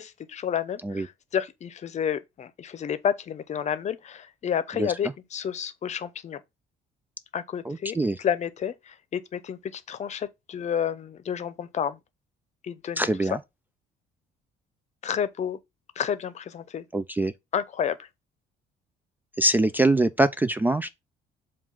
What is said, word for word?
c'était toujours la même. Oui. C'est-à-dire qu'il faisait bon, il faisait les pâtes, il les mettait dans la meule et après il Bien y avait sûr. une sauce aux champignons. À côté, il OK. te la mettait et il te mettait une petite tranchette de, hem, de jambon de Parme et il te donnait Très tout bien. ça. Très beau, très bien présenté, OK. incroyable. Et c'est lesquelles des pâtes que tu manges?